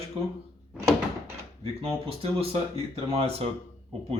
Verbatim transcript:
Вікно опустилося і тримається опущено.